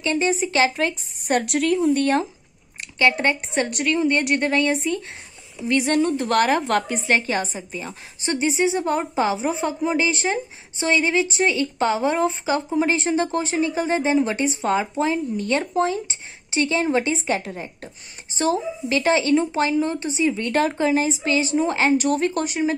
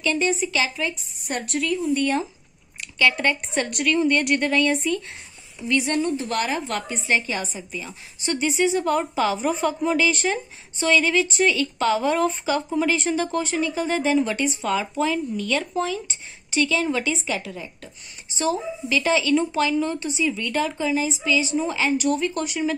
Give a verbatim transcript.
कहते असी cataract surgery हुंदी आ कैटरैक्ट सर्जरी हुंदी है जिहदे राहीं असी विजन नू दोबारा वापस लैके आ सकते हैं। So this is about power of accommodation. सो इहदे विच एक पावर ऑफ अकोमोडेशन का क्वेश्चन निकलदा है, then what is far point, near point, ठीक है, एंड वट इज कैटरैक्ट। सो बेटा इनू पॉइंट नू तुसी रीड आउट करना इस पेज नू, एंड जो भी क्वेश्चन मैं